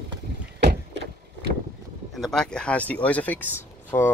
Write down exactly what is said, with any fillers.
In the back it has the ISOFIX for